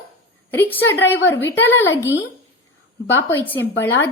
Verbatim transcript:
रिक्षा driver विटाला लागी बापयचें बळाद